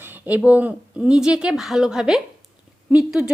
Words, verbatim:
এবং নিজেকে ভালোভাবে মৃত্যুর